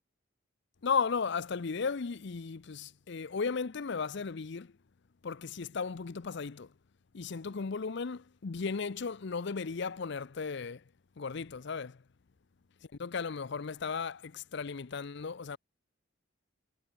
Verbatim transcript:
No, no, hasta el video y, y, pues eh, obviamente me va a servir porque sí estaba un poquito pasadito. Y siento que un volumen bien hecho no debería ponerte gordito, ¿sabes? Siento que a lo mejor me estaba extralimitando, o sea,